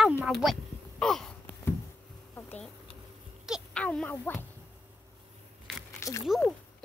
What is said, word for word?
out of my way. Oh, oh dang. Get out of my way. You.